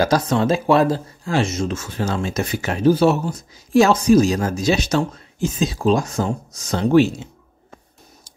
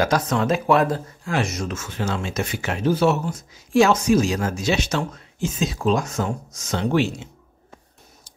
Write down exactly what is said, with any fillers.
A hidratação adequada ajuda o funcionamento eficaz dos órgãos e auxilia na digestão e circulação sanguínea.